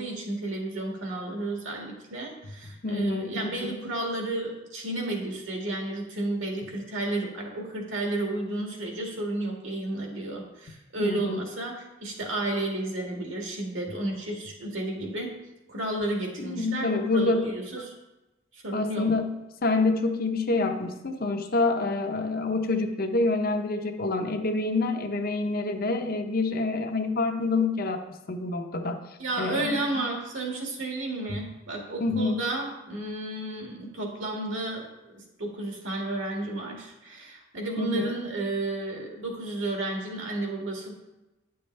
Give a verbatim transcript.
için televizyon kanalları özellikle. Hı hı. Ee, yani belli kuralları çiğnemediği sürece, yani rütünün belli kriterleri var. O kriterlere uyduğun sürece sorun yok, yayınla diyor. Öyle hı hı. olmasa işte aileyle izlenebilir, şiddet, on üç yaş üzeri gibi kuralları getirmişler. Tabii burada sorun aslında yok. Sen de çok iyi bir şey yapmışsın. Sonuçta e, o çocukları da yönlendirecek olan ebeveynler, ebeveynlere de e, bir e, hani farkındalık yaratmışsın bu noktada. Ya ee, öyle ama sana bir şey söyleyeyim mi? Bak okulda hmm, toplamda dokuz yüz tane öğrenci var. Hadi bunların e, dokuz yüz öğrencinin anne babası